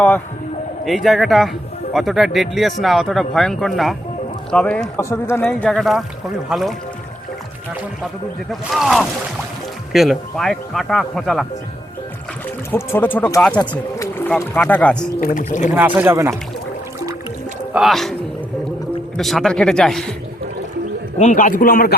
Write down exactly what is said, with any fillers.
এই জায়গাটা অতটা ডেডলিয়াস না, অতটা ভয়ঙ্কর না, তবে অসুবিধা নেই, জায়গাটা খুবই ভালো। এখন কতদূর যেতে কি হলো, পায়ে কাটা খোঁচা লাগছে। খুব ছোট ছোট গাছ আছে, কাটা গাছ, এখানে আসা যাবে না। আহ একটু সাঁতার কেটে যায়। কোন গাছগুলো আমার